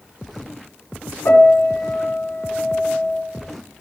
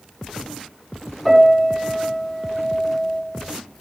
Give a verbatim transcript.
(no speech)